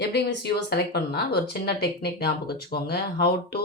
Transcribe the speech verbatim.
எப்படி miss யூவை select பண்ணால் ஒரு சின்ன டெக்னிக் ஞாபகம் வச்சுக்கோங்க. How to